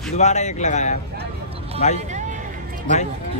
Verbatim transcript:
दोबारा एक लगाया भाई भाई